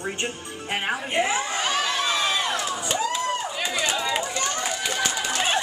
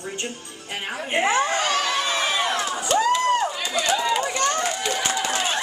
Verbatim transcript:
region and out. Yeah!